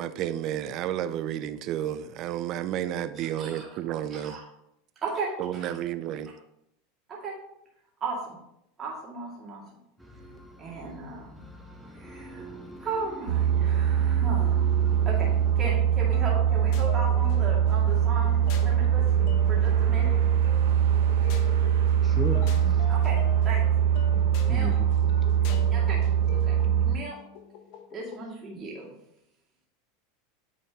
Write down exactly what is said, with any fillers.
my payment. I would love a reading too. I don't. I may not be on here too long though. Okay. So whenever you're ready. Okay. Awesome. Awesome. Awesome. Awesome. And uh, oh my. Oh. Okay. Can can we hold can we hold off on the on the song Limitless for just a minute? Sure. Okay. Thanks. Milk. Okay. Okay. Milk. This one's for you.